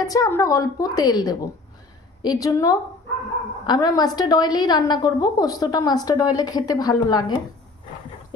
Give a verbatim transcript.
আচ্ছা আমরা অল্প তেল দেব, এর জন্য আমরা মাস্টার্ড অয়েলেই রান্না করব। পোস্তটা মাস্টার্ড অয়েলে খেতে ভালো লাগে।